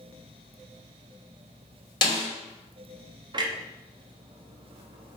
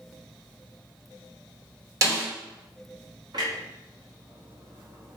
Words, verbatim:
(no speech)